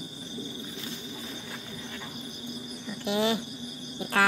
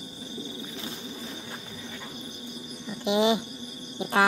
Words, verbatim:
Oke, berkah.